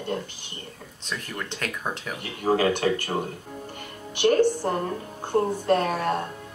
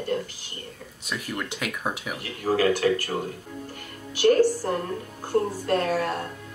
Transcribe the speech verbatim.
Of here. So he would take her too. You, you were going to take Julie. Jason cleans their uh,